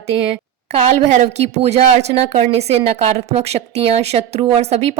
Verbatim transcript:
हैं। काल भैरव की पूजा अर्चना करने से नकारात्मक शक्तियां, शत्रु और सभी